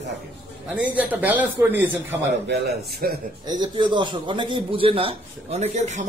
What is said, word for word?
থাকে, মানে এই যে একটা ব্যালেন্স করে নিয়েছেন খামারে, ব্যালেন্স। এই যে প্রিয় দর্শক, অনেকেই বুঝে না, অনেকের খামার